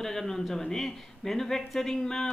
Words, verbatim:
गरेर गर्नुहुन्छ भने म्यानुफ्याक्चरिङमा